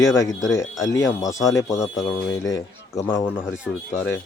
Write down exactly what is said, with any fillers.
ಹಿರಿಯರಾಗಿದ್ದರೆ ಅಲ್ಲಿಯ ಮಸಾಲೆ ಪದಾರ್ಥಗಳ ಮೇಲೆ ಗಮನವನ್ನು ಹರಿಸಿರುತ್ತಾರೆ.